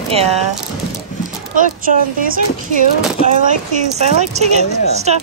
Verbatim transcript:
Yeah. Look, John, these are cute. I like these. I like to get oh, yeah. stuff